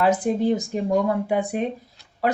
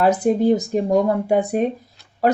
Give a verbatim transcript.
प्यार से भी, उसके मोह ममता से और